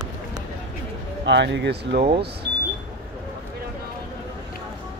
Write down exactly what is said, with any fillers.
Einiges los.